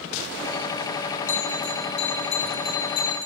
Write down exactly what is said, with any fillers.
(no speech)